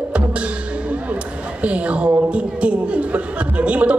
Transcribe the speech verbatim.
แหมหอมจริงๆอย่างนี้มันต้อง